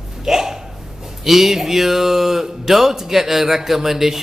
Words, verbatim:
Okay? If you don't get a recommendation